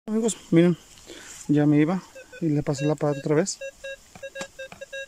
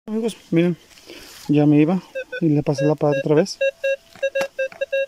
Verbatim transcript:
Amigos, miren, ya me iba y le pasé la pata otra vez.